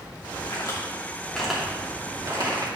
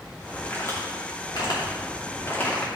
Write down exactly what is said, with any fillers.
(no speech)